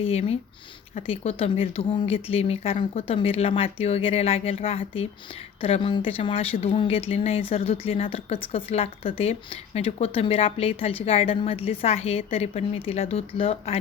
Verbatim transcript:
आहे मी. आता ही कोथिंबीर धुवून घेतली मी, कारण कोथिंबीरला माती वगैरे लागेल राहते, तर मग त्याच्यामुळे अशी धुवून घेतली. नाही जर धुतली ना तर कचकच लागतं ते. म्हणजे कोथिंबीर आपल्या इथालची गार्डनमधलीच आहे, तरी पण मी तिला धुतलं. आणि